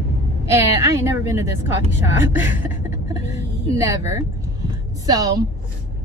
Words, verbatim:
And I ain't never been to this coffee shop. Never. So